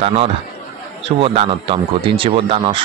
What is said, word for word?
দানৰ চুবত দানৰ তম ঘটিন চিবত দানৰ